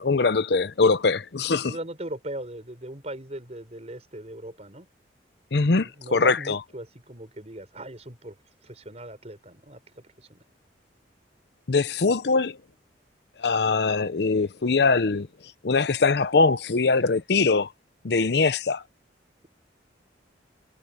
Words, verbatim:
Un grandote europeo. Un grandote europeo de de de un país del de del este de Europa, ¿no? Ujú, No no es correcto. mucho así como que digas: "Ay, es un profesional atleta", ¿no? Atleta profesional. De fútbol, ah, eh, fui al una vez que estaba en Japón, fui al retiro de Iniesta.